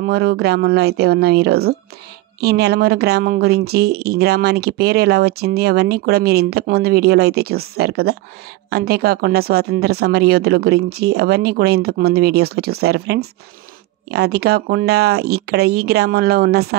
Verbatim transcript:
నెలమూరు గ్రామంలో అయితే ఉన్నాం ఈరోజు. ఈ నెలమూరు గ్రామం గురించి, ఈ గ్రామానికి పేరు ఎలా వచ్చింది అవన్నీ కూడా మీరు ఇంతకుముందు వీడియోలో అయితే చూస్తారు కదా. అంతేకాకుండా స్వాతంత్ర సమర యోధుల గురించి అవన్నీ కూడా ఇంతకుముందు వీడియోస్లో చూసారు ఫ్రెండ్స్. అది కాకుండా ఇక్కడ ఈ గ్రామంలో ఉన్న